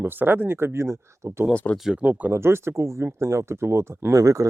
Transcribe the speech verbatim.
Ми всередині кабіни, тобто у нас працює кнопка на джойстику ввімкнення автопілота. Ми використовуємо